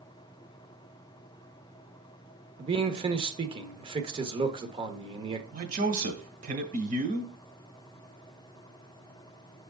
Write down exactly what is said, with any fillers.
The being finished speaking, fixed his looks upon me in the... Why, Joseph, can it be you?